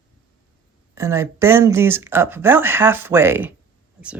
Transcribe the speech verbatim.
And I bend these up about halfway. It's